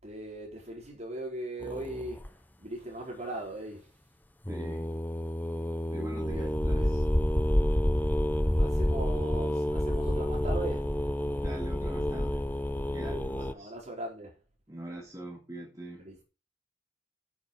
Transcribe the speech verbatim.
te, te felicito, veo que hoy viniste más preparado, Eddie. Sí. Oh. Sí, buenos días. ¿Hacemos, ¿Hacemos otra más tarde? Dale, otra más tarde. Quédate. Un abrazo grande. Un abrazo, cuídate. Feliz.